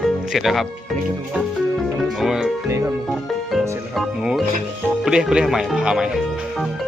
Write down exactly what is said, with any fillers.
เสร็จแล้วครับนี่คือหนูหนูนี่ครับหนูเสร็จแล้วครับหนูกูเรียกกูเรียกใหม่พาใหม่